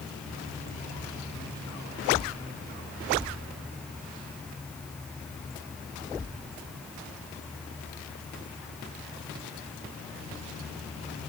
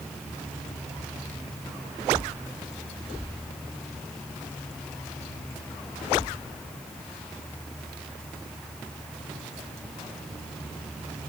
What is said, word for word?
(no speech)